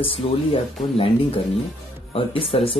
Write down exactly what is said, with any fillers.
slowly आपको landing करनी है और इस तरह से